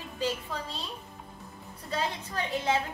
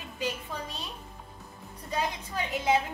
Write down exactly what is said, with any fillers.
Big for me. So guys, it's for eleven